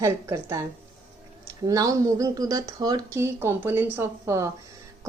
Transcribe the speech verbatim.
Help करता है. Now moving to the third की कंपोनेंट्स ऑफ